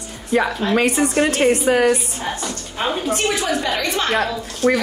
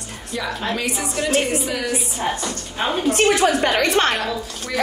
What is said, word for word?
Yeah, Mason's gonna taste this. See which one's better. It's mine. Yep. We've